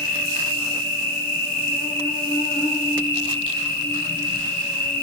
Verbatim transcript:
(no speech)